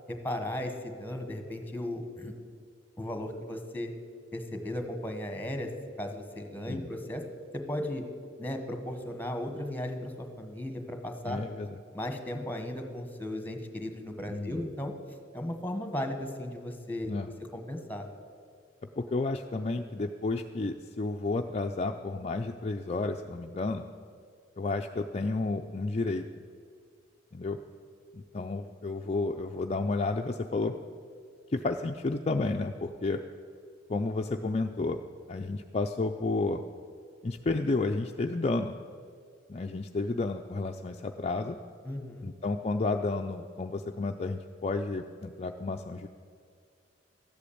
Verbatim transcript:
reparar esse dano, de repente o o valor que você receber da companhia aérea, se caso você ganhe o Sim. processo, você pode, né, proporcionar outra viagem para sua família, para passar É verdade. mais tempo ainda com seus entes queridos no Brasil, Uhum. então é uma forma válida, assim, de você de É. você compensar. É porque eu acho também que depois que se o voo atrasar por mais de três horas, se eu não me engano, eu acho que eu tenho um direito, entendeu? Então eu vou eu vou dar uma olhada que você falou, que faz sentido também, né, porque, como você comentou, a gente passou por a gente perdeu, a gente teve dano, né, a gente teve dano com relação a esse atraso, Uhum. então quando há dano, como você comentou, a gente pode entrar com uma ação ju